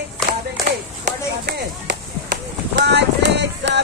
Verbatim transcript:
Five, six, seven,